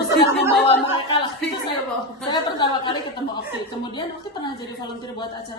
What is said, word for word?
Saya membawa mereka lah. Saya pertama kali ketemu Okti. Kemudian Okti pernah jadi volunteer buat acara